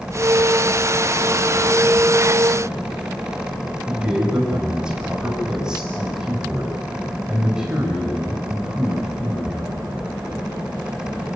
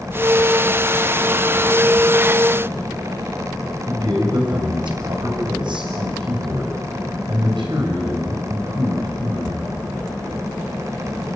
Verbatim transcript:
The equipment upper place on the keyboard and material include